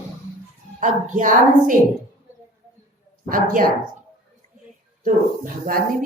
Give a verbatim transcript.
अज्ञान से, अज्ञान से। तो भगवान ने भी